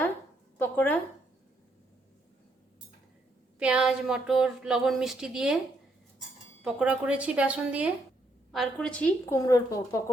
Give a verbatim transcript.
পকোড়া পেঁয়াজ মটর লবণ মিষ্টি দিয়ে পকোড়া করেছি বেসন দিয়ে, আর করেছি কুমড়োর পকোড়া।